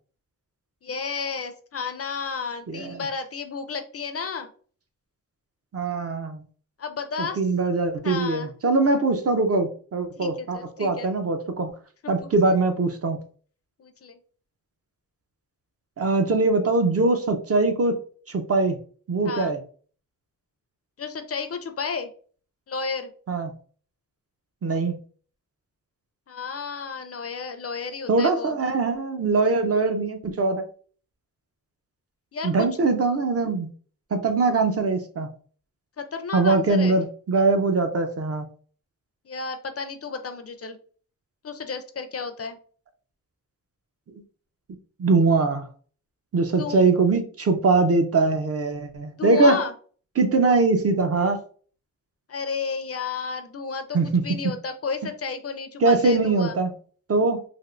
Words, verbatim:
Yes, खाना। तीन बार आती है, भूख लगती है ना। हाँ, अब बता। वो तीन बार जाती भी है। हाँ, चलो मैं पूछता हूँ, रुको। रुको, ठीक है, चल आपको ठीक आता है। है ना बहुत, रुको। अब की पूछ बार ले, मैं पूछता हूँ। पूछ ले। अ, चलो ये बताओ, जो सच्चाई को छुपाए वो क्या हाँ, है? जो सच्चाई को छुपाए। लॉयर। हाँ, नहीं। हाँ, लॉयर, लॉयर ही होता है थोड़ा सा वो। है, लॉयर लॉयर नहीं है, कुछ और है। यार ढंग कुछ। से देता हूँ ना एकदम। खतरनाक आंसर है इसका। खतरनाक हवा के आंसर है। अंदर गायब हो जाता है ऐसे, हाँ। यार पता नहीं, तू बता मुझे, चल। तू सजेस्ट कर, क्या होता है। धुआं, जो धु सच्चाई को भी छुपा देता है। देखा, धुआं। कितना इजी था, हाँ। अरे यार, धुआं तो कुछ भी नहीं होता, कोई सच्चाई को नहीं छुपाता कैसे है नहीं धुआं। होता? तो